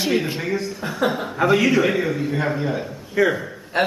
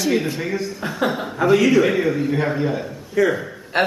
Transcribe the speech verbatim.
Me the biggest. How about you do it? Video that you have yet? Here.